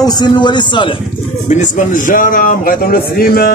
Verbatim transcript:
وصل الوالي الصالح. بالنسبه للنجاره مغيطون سليمان